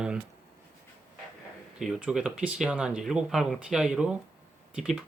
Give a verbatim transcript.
이쪽에서 피씨 하나 이제 천백팔십 티아이로 디피